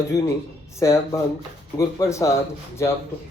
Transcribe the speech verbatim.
ਜੂਨੀ ਸਹਿਬ ਭੰਗ ਗੁਰਪ੍ਰਸਾਦ ਜਪ